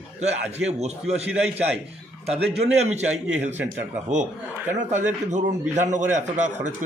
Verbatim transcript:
তো আজকে বস্তিবাসীরাই চাই, তাদের জন্যই আমি চাই যে হেলথ সেন্টারটা হোক। কেন তাদেরকে ধরুন বিধাননগরে এত টাকা খরচ